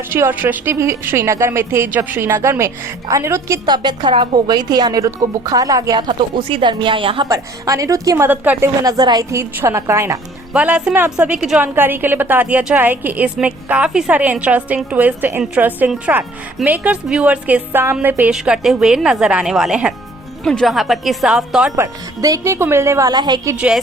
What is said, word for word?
और सृष्टि भी श्रीनगर में थे। जब श्रीनगर में अनिरुद्ध की तबीयत खराब हो गई थी, अनिरुद्ध को बुखार आ गया था, तो उसी दरमियान यहाँ पर अनिरुद्ध की मदद करते हुए नजर आई थी झनक रायना। वाला ऐसे में आप सभी की जानकारी के लिए बता दिया जाए कि इसमें काफी सारे interesting twist, interesting track makers viewers के सामने पेश करते हुए नजर आने वाले हैं, जहां पर कि साफ तौर पर देखने को मिलने वाला है कि जैसे